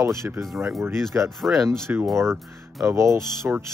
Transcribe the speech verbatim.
fellowship isn't the right word. He's got friends who are of all sorts